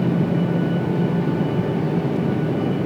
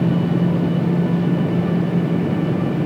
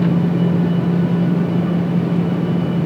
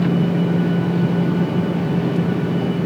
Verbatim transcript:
(no speech)